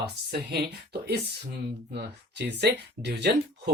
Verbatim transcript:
से हैं, तो इस चीज से डिवीजन हो